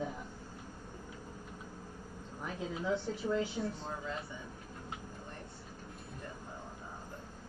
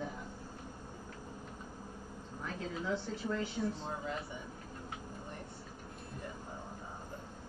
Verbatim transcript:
that. So I get in those situations. More resin. At least. Get low on that, but